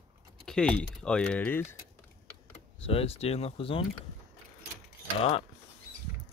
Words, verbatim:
Key. Oh yeah, it is. So steering lock was on. Alright.